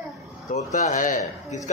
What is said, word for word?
तोता है किसका